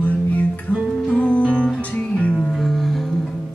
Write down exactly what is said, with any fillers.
When you come home to you